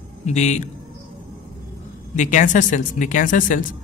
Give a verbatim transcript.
the the cancer cells the cancer cells